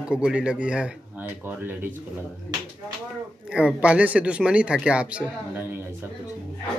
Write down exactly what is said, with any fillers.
को गोली लगी है? हाँ, एक और लेडीज को लगा है। पहले से दुश्मनी था क्या आपसे? नहीं, ऐसा कुछ नहीं।